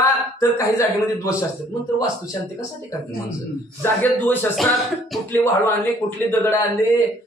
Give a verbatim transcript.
तर काही जागेमध्ये दोष असतात. मग तर वास्तुशांती कशासाठी करते माणसं? जागेत दोष असतात, कुठले वाळू आणले, कुठले दगड आणले,